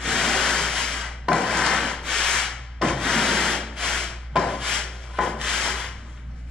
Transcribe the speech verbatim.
(no speech)